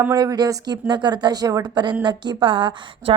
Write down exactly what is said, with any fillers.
त्यामुळे video skip न करता शेवटपर्यंत नक्की पहा।